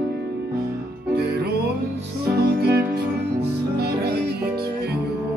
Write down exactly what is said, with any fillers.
때론 서글픈 사랑이 돼요.